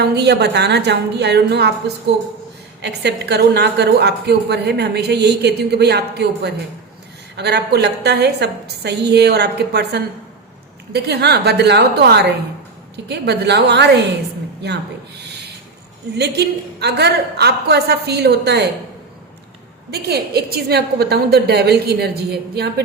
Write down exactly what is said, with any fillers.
चाहूँगी या बताना चाहूँगी, आई डोंट नो आप उसको एक्सेप्ट करो ना करो, आपके ऊपर है। मैं हमेशा यही कहती हूँ कि भाई आपके ऊपर है। अगर आपको लगता है सब सही है और आपके पर्सन, देखिए हाँ बदलाव तो आ रहे हैं, ठीक है, बदलाव आ रहे हैं इसमें यहाँ पे, लेकिन अगर आपको ऐसा फील होता है, देखिए एक चीज मैं आपको बताऊं, द डेविल की एनर्जी है यहाँ पे।